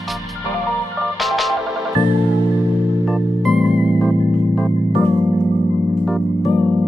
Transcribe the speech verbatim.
(no speech)